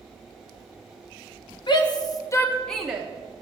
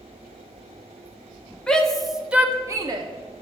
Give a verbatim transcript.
Mister Peanut.